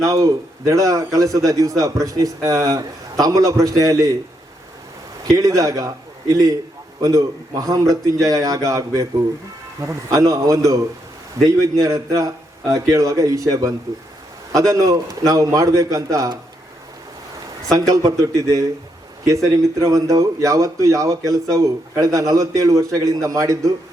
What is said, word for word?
ನಾವು ದೃಢ ಕಲಸದ ದಿವಸ ಪ್ರಶ್ನಿಸ್ ತಾಂಬೂಲ ಪ್ರಶ್ನೆಯಲ್ಲಿ ಕೇಳಿದಾಗ ಇಲ್ಲಿ ಒಂದು ಮಹಾಮೃತ್ಯುಂಜಯ ಯಾಗ ಆಗಬೇಕು ಅನ್ನೋ ಒಂದು ದೈವಜ್ಞರ ಹತ್ರ ಕೇಳುವಾಗ ಈ ವಿಷಯ ಬಂತು. ಅದನ್ನು ನಾವು ಮಾಡಬೇಕಂತ ಸಂಕಲ್ಪ ತೊಟ್ಟಿದ್ದೇವೆ. ಕೇಸರಿ ಮಿತ್ರ ಬಂಧವು ಯಾವತ್ತೂ ಯಾವ ಕೆಲಸವು ಕಳೆದ ನಲವತ್ತೇಳು ವರ್ಷಗಳಿಂದ ಮಾಡಿದ್ದು